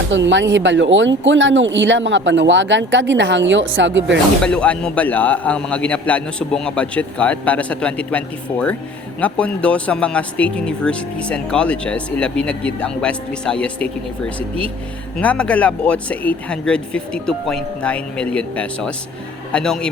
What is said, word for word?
Aton man hibaloon kung anong ila mga panawagan kaginahangyo sa gobyerno. Hibaluan mo bala ang mga ginaplano subong nga budget cut para sa twenty twenty-four nga pondo sa mga state universities and colleges, ilabi na gid ang West Visayas State University nga magalabot sa eight hundred fifty-two point nine million pesos. Anong